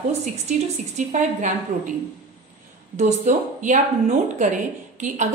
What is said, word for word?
को साठ टू पैंसठ ग्राम प्रोटीन। दोस्तों ये आप नोट करें कि अगर